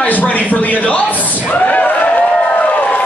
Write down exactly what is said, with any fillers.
Guys ready for the adults?